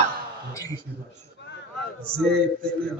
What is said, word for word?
যে প্রেমে